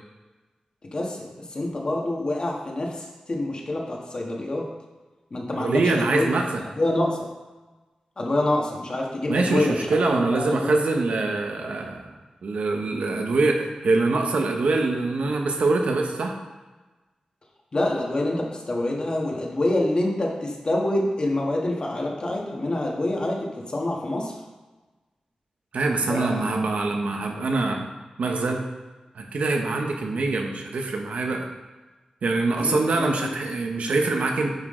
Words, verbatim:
تكسل، بس انت برضه واقع في نفس المشكله بتاعت الصيدليات. ما انت ما عندكش وليه انا عايز ادويه، مخزن. ادويه ناقصه، ادويه ناقصه مش عارف تجيب ماشي، مش ادويه، مش مشكله، عارف وانا تعمل لازم حاجه. اخزن ل- ل- الادويه. هي اللي ناقصه الادويه اللي انا بستوردها بس، صح؟ لا، الادويه اللي انت بتستوردها والادويه اللي انت بتستورد المواد الفعاله بتاعتها، منها ادويه عادي بتتصنع في مصر. ايوه، بس انا لما ف هبقى لما هبقى انا مخزن، اكيد هيبقى عندي كميه، مش هتفرق معايا بقى. يعني النقصان ايوه ده انا مش هتح... مش هيفرق معاك انت.